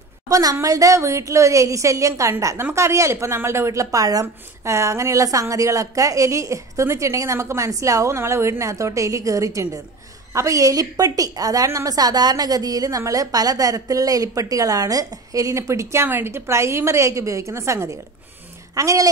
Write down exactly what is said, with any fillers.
അപ്പോൾ നമ്മളുടെ വീട്ടിൽ ഒരു എലിശല്യം കണ്ടാൽ നമുക്കറിയാലോ, ഇപ്പോൾ നമ്മളുടെ വീട്ടിൽ പഴം അങ്ങനെയുള്ള സംഗതികളൊക്കെ എലി തിന്നിട്ടുണ്ടെങ്കിൽ നമുക്ക് മനസ്സിലാവും നമ്മളെ വീടിനകത്തോട്ട് എലി കയറിയിട്ടുണ്ട്. അപ്പോൾ എലിപ്പെട്ടി, അതാണ് നമ്മൾ സാധാരണഗതിയിൽ നമ്മൾ പലതരത്തിലുള്ള എലിപ്പെട്ടികളാണ് എലിനെ പിടിക്കാൻ വേണ്ടിയിട്ട് പ്രൈമറി ആയിട്ട് ഉപയോഗിക്കുന്ന സംഗതികൾ. അങ്ങനെയുള്ള